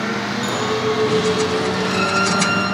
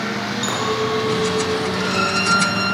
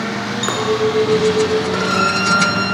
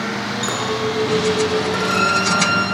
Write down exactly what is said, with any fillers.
(no speech)